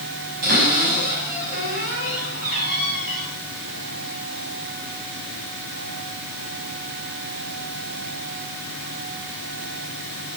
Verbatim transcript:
(no speech)